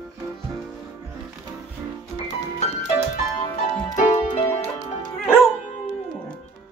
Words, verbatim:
(no speech)